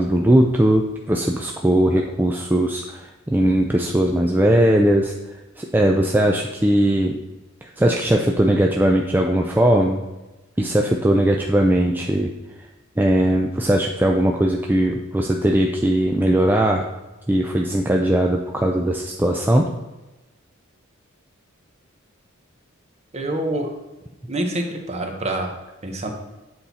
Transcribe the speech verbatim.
do luto, que você buscou recursos em pessoas mais velhas. É, você acha que você acha que te afetou negativamente de alguma forma? E se afetou negativamente, é, você acha que tem alguma coisa que você teria que melhorar, que foi desencadeada por causa dessa situação? Eu nem sempre paro para pensar